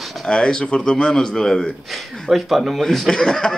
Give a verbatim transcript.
Α, είσαι φορτωμένος δηλαδή. Όχι πάνω μου.